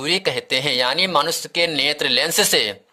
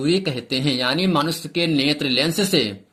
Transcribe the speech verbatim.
दूरी कहते हैं, यानी मनुष्य के नेत्र लेंस से